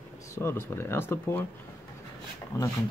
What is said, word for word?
So, das war der erste Pol. Und dann kommt